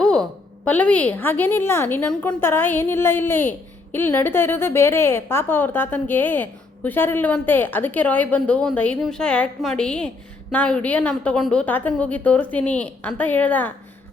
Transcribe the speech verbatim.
ಓ ಪಲ್ಲವಿ, ಹಾಗೇನಿಲ್ಲ, ನೀನು ಅಂದ್ಕೊಳ್ತಾರ ಏನಿಲ್ಲ. ಇಲ್ಲಿ ಇಲ್ಲಿ ನಡೀತಾ ಇರೋದೇ ಬೇರೆ. ಪಾಪ ಅವ್ರ ತಾತನಿಗೆ ಹುಷಾರಿಲ್ಲವಂತೆ. ಅದಕ್ಕೆ ರಾಯ್ ಬಂದು ಒಂದು ಐದು ನಿಮಿಷ ಆ್ಯಕ್ಟ್ ಮಾಡಿ ನಾವು ವಿಡಿಯೋ ನಮ್ಮ ತೊಗೊಂಡು ತಾತಂಗೆ ಹೋಗಿ ತೋರಿಸ್ತೀನಿ ಅಂತ ಹೇಳ್ದ.